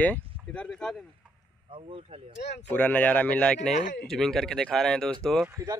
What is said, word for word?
इधर दिखा देना। पूरा नज़ारा मिला है कि नहीं, जूमिंग करके दिखा रहे हैं दोस्तों।